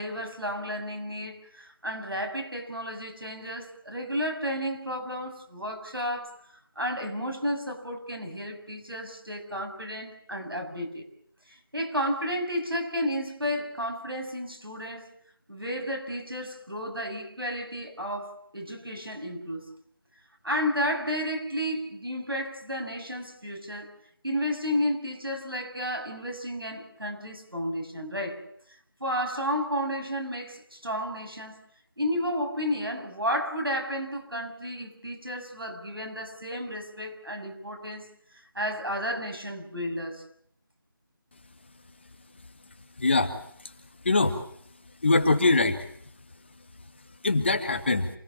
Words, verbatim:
diverse long learning need, and rapid technology changes, regular training programs, workshops, and emotional support can help teachers stay confident and updated. A confident teacher can inspire confidence in students where the teachers grow the equality of education improves. And that directly impacts the nation's future. Investing in teachers like uh, investing in country's foundation, right? For a strong foundation makes strong nations. In your opinion, what would happen to country if teachers were given the same respect and importance as other nation builders? Yeah, you know, you are totally right. If that happened,